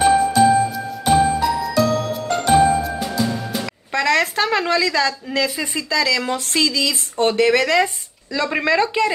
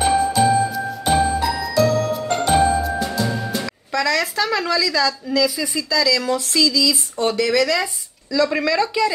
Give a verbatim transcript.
Para esta manualidad necesitaremos C Ds o D V Ds. Lo primero que haré